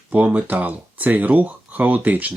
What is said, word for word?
по металу. Цей рух хаотичний.